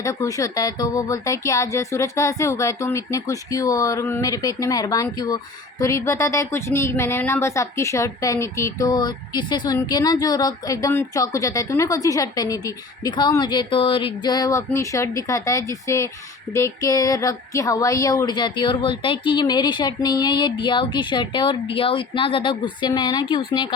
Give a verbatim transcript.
ज़्यादा खुश होता है। तो वो बोलता है कि आज सूरज कहाँ से उगा है, तुम इतने खुश क्यों हो और मेरे पे इतने मेहरबान क्यों हो। तो रीत बताता है कुछ नहीं, मैंने ना बस आपकी शर्ट पहनी थी। तो इससे सुन के ना जो रॉक एकदम चौंक हो जाता है, तुमने कौन सी शर्ट पहनी थी, दिखाओ मुझे। तो रीत जो है वो अपनी शर्ट दिखाता है, जिससे देख के रॉक की हवाइयाँ उड़ जाती है और बोलता है कि ये मेरी शर्ट नहीं है, ये डियाओ की शर्ट है। और डियाओ इतना ज़्यादा गुस्से में है ना कि उसने